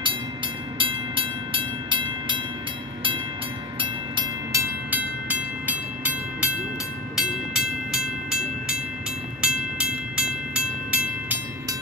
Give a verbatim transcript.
(no speech)